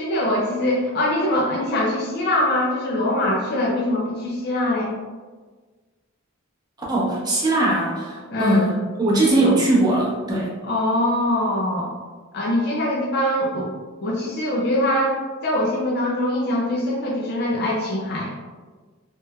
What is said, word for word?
真的，我其实哦，你怎么你想去希腊吗？就是罗马去了，为什么不去希腊嘞？哦，希腊啊，嗯，呃，我之前有去过了，对。哦，啊，你觉得那个地方，我我其实我觉得它在我心目当中印象最深刻就是那个爱琴海。